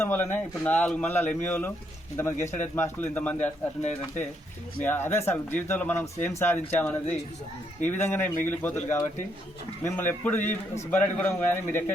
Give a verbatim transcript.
వల్లనే ఇప్పుడు నాలుగు మండలాలు ఎంఈఓలు ఇంతమంది గెస్టెడ్ మాస్టర్లు ఇంతమంది అటెండ్ అయ్యారంటే అదే సార్ జీవితంలో మనం ఏం సాధించామనేది ఈ విధంగానే మిగిలిపోతుంది. కాబట్టి మిమ్మల్ని ఎప్పుడు ఈ సుబ్బారెడ్డి కూడా కానీ మీరు ఎక్కడ